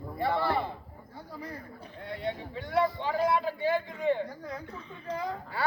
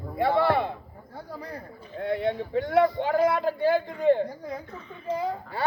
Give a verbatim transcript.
எங்க பிள்ளை குரலாட்டம் கேக்குது.